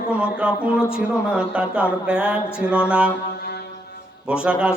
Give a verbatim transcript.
কোনো কাপড় ছিল না, টাকার ব্যাগ ছিল না, পোশাক